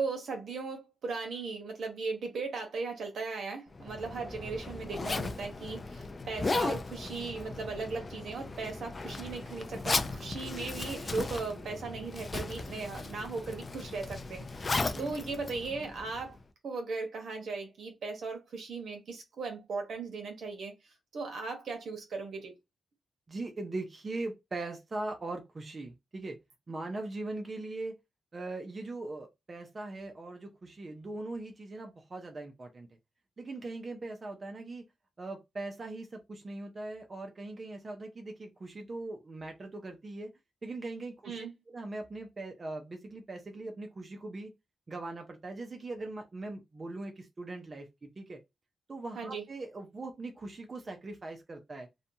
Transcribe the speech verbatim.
तो सदियों पुरानी मतलब ये डिबेट आता है या चलता आया है। मतलब हर जनरेशन में देखने को मिलता है कि पैसा और खुशी मतलब अलग-अलग चीज़ें हैं और पैसा खुशी नहीं खरीद सकता। खुशी में भी लोग अ, पैसा नहीं रहकर भी ने ना होकर भी खुश रह सकते हैं। तो ये बताइए आपको अगर कहा जाए कि पैसा और खुशी में किसको इम्पोर्टेंस देना चाहिए, तो आप क्या चूज़ करोगे? जी। जी, देखिए पैसा और खुशी, ठीक है? मानव जीवन के लिए अ, ये जो अ, पैसा है और जो खुशी है, दोनों ही चीज़ें ना बहुत ज़्यादा इम्पोर्टेंट है। लेकिन कहीं-कहीं पे ऐसा होता है ना कि अ, पैसा ही सब कुछ नहीं होता है और कहीं-कहीं ऐसा होता है कि देखिए खुशी तो मैटर तो करती ही है, लेकिन कहीं-कहीं खुशी हुँ, ना हमें अपने पै अ, बेसिकली पैसे के लिए अपनी खुशी को भी गँवाना पड़ता है। जैसे कि अगर म मैं बोलूँ एक स्टूडेंट लाइफ़ की, ठीक है? तो हाँ वहाँ जी। पे वो अपनी खुशी को सैक्रिफ़ाइस करता है।